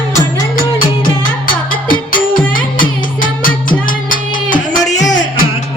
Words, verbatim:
(no speech)